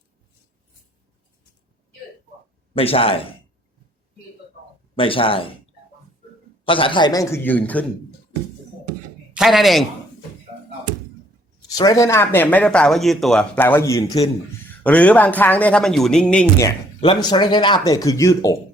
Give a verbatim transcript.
ไม่ใช่ไม่ใช่ภาษาไทยแม่งคือยืนขึ้นแค่นั้นเอง straighten up เนี่ยไม่ได้แปลว่ายืดตัวแปลว่ายืนขึ้นหรือบางครั้งเนี่ยถ้ามันอยู่นิ่งๆเนี่ยแล้ว straighten up เนี่ยคือยืดอก